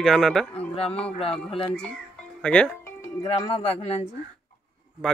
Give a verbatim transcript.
गानाटा ग्राम बाघलांजी आगे ग्राम बाघलांजी।